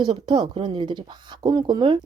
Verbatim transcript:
그래서부터 그런 일들이 막 꼬물꼬물